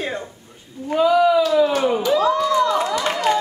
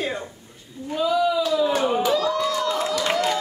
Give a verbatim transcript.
Whoa!